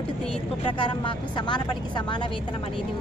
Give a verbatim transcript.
three ప్రకారం మాకు సమాన పనికి సమాన వేతనం అనేది